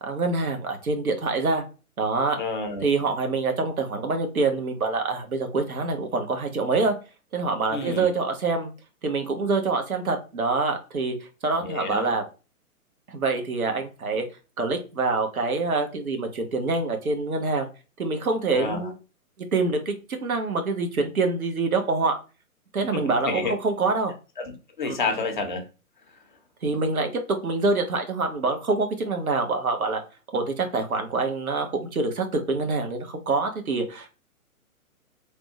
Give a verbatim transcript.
à, ngân hàng ở trên điện thoại ra. Đó, À. thì họ hỏi mình là trong tài khoản có bao nhiêu tiền thì mình bảo là, à, bây giờ cuối tháng này cũng còn có hai triệu mấy thôi. Thế họ bảo là "Thế Ừm. giơ cho họ xem." Thì mình cũng giơ cho họ xem thật. Đó, thì sau đó thì họ bảo Hiểu. là "Vậy thì, à, anh phải click vào cái, a, cái gì mà chuyển tiền nhanh ở trên ngân hàng." Thì mình không thể À. đi tìm được cái chức năng mà cái gì chuyển tiền gì gì đó của họ. Thế là mình bảo là "Ô, Hiểu. không không có đâu." Rồi Ừm. sao, sau này sao nữa? Thì mình lại tiếp tục mình giơ điện thoại cho họ, mình bảo không có cái chức năng nào, bảo họ bảo là "Ồ, thế chắc tài khoản của anh nó cũng chưa được xác thực với ngân hàng nên nó không có." Thế thì